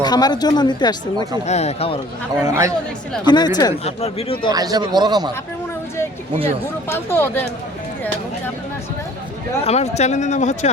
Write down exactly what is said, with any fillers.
খামারের জন্য নিতে আসছেন নাকি? হ্যাঁ, খামারের জন্য। কি নিয়েছেন? আপনার ভিডিও তো আইসাবে বড় খামার। আপনি মনে হয় যে গরু পালতো দেন। আমার চ্যানেলের নাম হচ্ছে